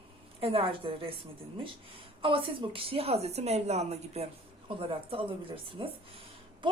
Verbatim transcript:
enerjileri resmedilmiş. Ama siz bu kişiyi Hazreti Mevlana gibi olarak da alabilirsiniz.